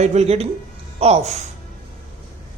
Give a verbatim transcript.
it will getting off.